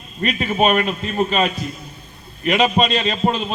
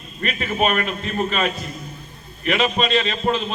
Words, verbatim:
வீட்டுக்கு போக வேண்டும் திமுக ஆட்சி. எடப்பாடியார் எப்பொழுது